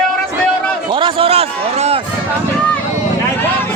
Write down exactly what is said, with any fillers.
Oras, may oras. Oras, oras. Oras.